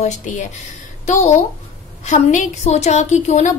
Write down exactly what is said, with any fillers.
पहुंचती है। तो हमने सोचा कि क्यों ना